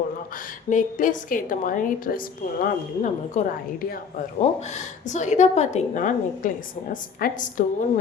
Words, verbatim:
போடலாம், நெக்லஸ்க்கு ஏற்ற மாதிரி ட்ரெஸ் போடலாம் அப்படின்னு நம்மளுக்கு ஒரு ஐடியா வரும். ஸோ இதை பார்த்திங்கன்னா நெக்லஸுங்க அட் ஸ்டோன்